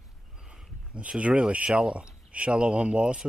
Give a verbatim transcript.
This is really shallow, shallow on water.